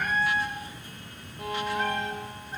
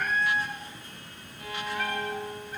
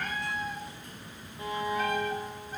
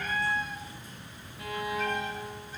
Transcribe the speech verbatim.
(no speech)